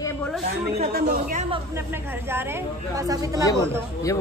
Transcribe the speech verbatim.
ये बोलो शूट खत्म हो गया, हम अपने अपने घर जा रहे हैं, बस अब इतना बोल दो।